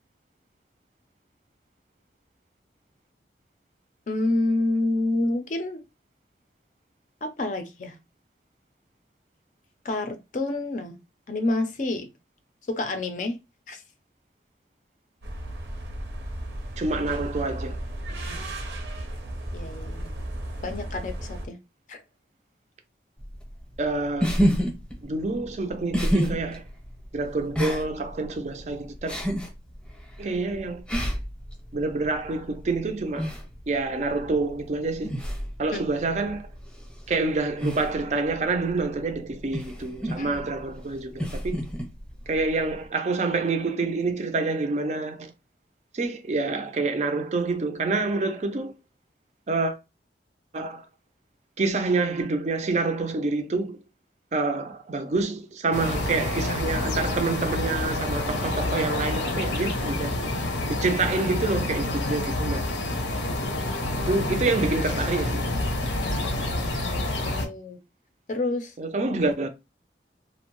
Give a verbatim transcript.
Mmm, mungkin apalagi ya? Kartun, nah, animasi, suka anime. Cuma Naruto aja. Iya iya iya. Banyak kan episodenya. Eee, dulu sempet ngikutin kayak Dragon Ball, Captain Tsubasa gitu, tapi kayaknya yang bener-bener aku ikutin itu cuma ya Naruto gitu aja sih. Kalau Tsubasa kan kayak udah lupa ceritanya karena dulu nontonnya di T V gitu, sama Dragon Ball juga. Tapi kayak yang aku sampai ngikutin ini ceritanya gimana sih, ya kayak Naruto gitu. Karena menurutku tuh eh, kisahnya hidupnya si Naruto sendiri itu eh, bagus, sama kayak kisahnya antar temen-temennya sama tokoh-tokoh yang lain itu kayak dia juga diceritain gitu loh, kayak hidupnya gitu. Nah, itu, itu yang bikin tertarik. Oh. Terus, Nah, kamu juga nggak?